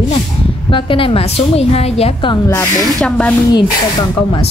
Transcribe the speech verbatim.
này. Và cây này mã số mười hai giá cần là bốn trăm ba mươi nghìn. Và còn câu mã